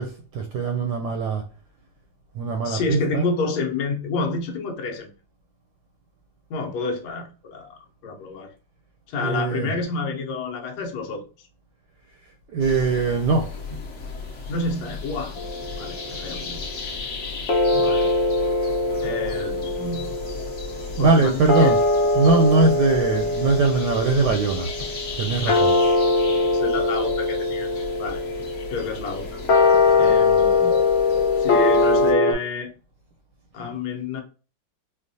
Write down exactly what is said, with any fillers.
te estoy dando una mala... Una mala sí, pista. Es que tengo dos en mente. Bueno, de hecho tengo tres en mente. Bueno, puedo disparar para, para probar. O sea, eh, la primera que se me ha venido a la cabeza es Los Otros. Eh, no. No es esta, ¿eh? Guau. Vale, vale. Eh, vale, bueno, perdón. No, no es de... No es de Almendralejo, es de Bayona. Tenés razón. Esta es la otra que tenía. Vale, creo que es la otra. Eh, si no es de Almendralejo...